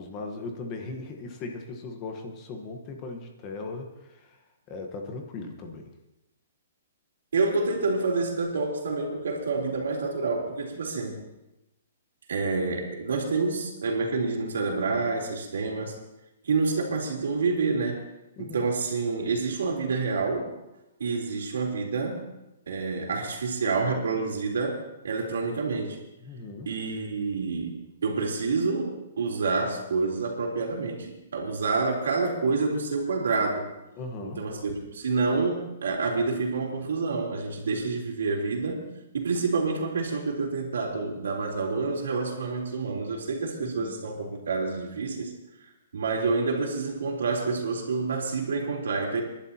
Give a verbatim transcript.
mas eu também sei que as pessoas gostam do seu bom tempo ali de tela, é, tá tranquilo também. Eu tô tentando fazer esse detox também, porque eu quero ter uma vida mais natural. Porque, tipo assim, é, nós temos é, mecanismos cerebrais, sistemas, que nos capacitam a viver, né? Então, assim, existe uma vida real e existe uma vida é, artificial reproduzida eletronicamente. Uhum. E eu preciso usar as coisas apropriadamente. Usar cada coisa do seu quadrado. Uhum. Então, assim, senão a vida fica uma confusão, a gente deixa de viver a vida, e principalmente uma questão que eu tenho tentado dar mais valor é os relacionamentos humanos. Eu sei que as pessoas estão complicadas e difíceis, mas eu ainda preciso encontrar as pessoas que eu nasci para encontrar.